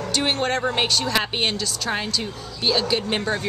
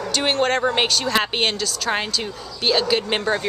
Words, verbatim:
doing whatever makes you happy and just trying to be a good member of your